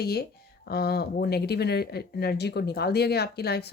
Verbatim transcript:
ये आ, वो negative energy को निकाल दिया गया आपकी लाइफ से।